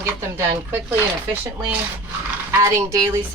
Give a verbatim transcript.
Get them done quickly and efficiently. Adding daily